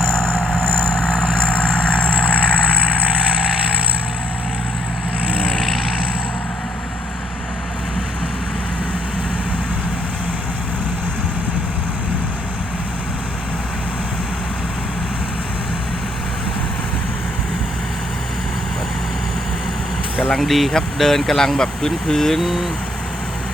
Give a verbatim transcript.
กำลังดีครับเดินกำลังแบบพื้นพื้น